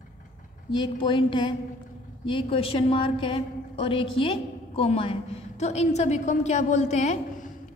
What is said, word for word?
ये एक पॉइंट है, ये क्वेश्चन मार्क है और एक ये कोमा है। तो इन सभी को हम क्या बोलते हैं,